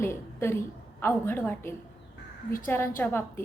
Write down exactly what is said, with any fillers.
तरी अवघड वाटेल. विचारांच्या बाबतीत